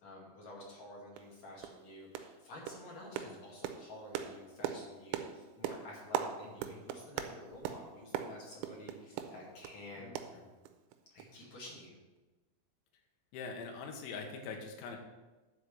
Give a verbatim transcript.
um, was always taller than you, faster than you. Find someone else who's also taller than you, faster than you, more athletic than you, and use them as your role model. Use them as somebody that can, can keep pushing you. Yeah, and honestly, I think I just kind of